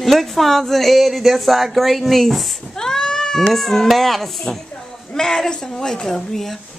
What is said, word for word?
Look, Fonz and Eddie, that's our great niece, Missus Madison. Madison, wake up here.